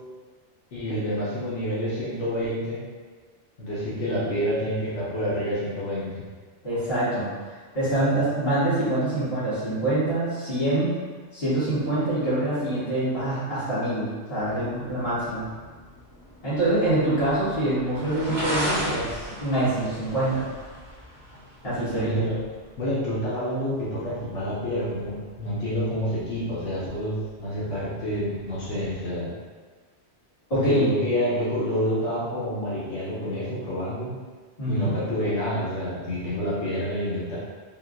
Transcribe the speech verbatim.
y el de máximo nivel es ciento veinte, es decir, que la piedra tiene que estar por arriba de ciento veinte. Están, las- van de cincuenta a cincuenta, cincuenta, cien, ciento cincuenta y creo que la siguiente va hasta mil, o sea, el- la máxima. Entonces, en tu caso, si el museo es ciento veinte, pues una de ciento cincuenta, así sería. Bueno, bueno, tú estás hablando de que toca equipar la piedra, pero no entiendo cómo se equipa, o sea, eso hace parte, no sé, o sea, Ok, porque yo quería, yo, co- yo, yo estaba como mariqueando con eso, probando, y no ujú. capturé nada, o sea, y tengo la piedra ahí, ya está.